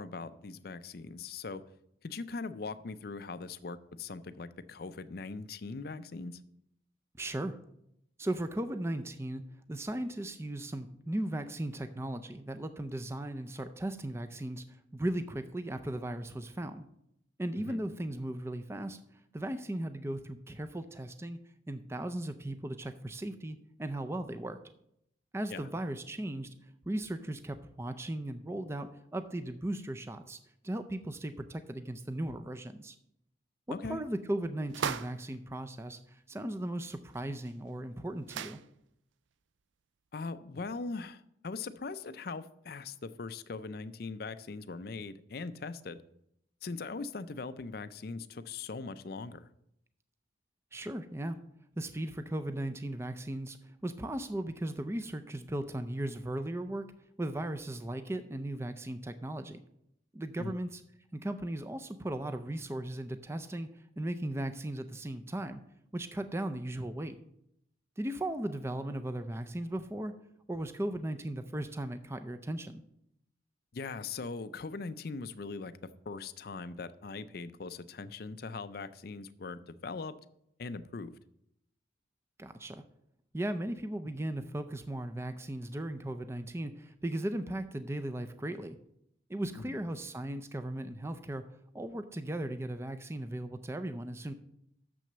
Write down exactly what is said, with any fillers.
about these vaccines. So, could you kind of walk me through how this worked with something like the COVID nineteen vaccines? Sure. So for COVID nineteen, the scientists used some new vaccine technology that let them design and start testing vaccines really quickly after the virus was found. And even though things moved really fast, the vaccine had to go through careful testing in thousands of people to check for safety and how well they worked. As the Yeah. virus changed, researchers kept watching and rolled out updated booster shots to help people stay protected against the newer versions. What part Okay. of the COVID nineteen vaccine process sounds the most surprising or important to you? Uh, well, I was surprised at how fast the first COVID nineteen vaccines were made and tested, since I always thought developing vaccines took so much longer. Sure, yeah. The speed for COVID nineteen vaccines was possible because the research is built on years of earlier work with viruses like it and new vaccine technology. The Mhm. governments and companies also put a lot of resources into testing and making vaccines at the same time, which cut down the usual wait. Did you follow the development of other vaccines before, or was COVID nineteen the first time it caught your attention? Yeah, so COVID nineteen was really like the first time that I paid close attention to how vaccines were developed and approved. Gotcha. Yeah, many people began to focus more on vaccines during COVID nineteen because it impacted daily life greatly. It was clear how science, government, and healthcare all worked together to get a vaccine available to everyone as soon